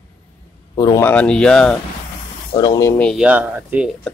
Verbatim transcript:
Urung mangan iya, urung mimi iya, adi